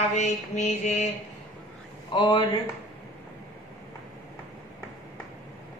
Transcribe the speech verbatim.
एक मेज है और